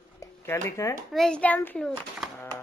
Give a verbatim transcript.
क्या लिखा है? Wisdom flute.